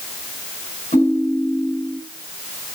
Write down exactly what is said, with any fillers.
(no speech)